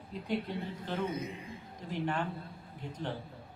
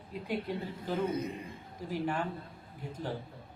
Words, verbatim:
इथे केंद्रित करून तुम्ही नाम घेतलं